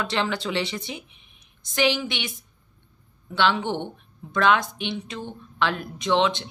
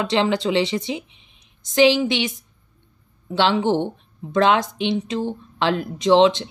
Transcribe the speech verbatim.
পর্যায়ে আমরা চলে এসেছি। Saying this গাঙ্গু brush into a George